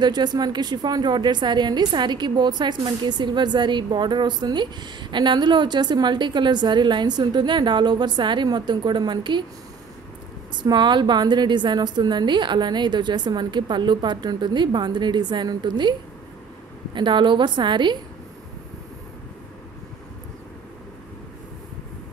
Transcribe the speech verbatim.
ఇది వచ్చేసి మనకి షిఫాన్ జార్జెట్ శారీ అండి. శారీకి బోత్ సైడ్స్ మనకి సిల్వర్ జరీ బార్డర్ వస్తుంది అండ్ అందులో వచ్చేసి మల్టీ కలర్ జరీ లైన్స్ ఉంటుంది అండ్ ఆల్ ఓవర్ శారీ మొత్తం కూడా మనకి స్మాల్ బాందిని డిజైన్ వస్తుందండి. అలానే ఇది వచ్చేసి మనకి పళ్ళు పార్ట్ ఉంటుంది, బాందిని డిజైన్ ఉంటుంది అండ్ ఆల్ ఓవర్ శారీ